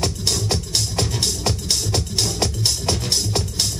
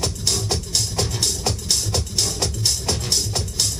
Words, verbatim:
(no speech)